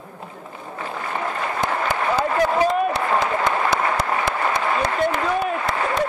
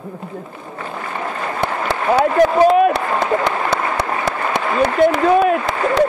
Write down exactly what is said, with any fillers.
Hi, Kaput! You can do it!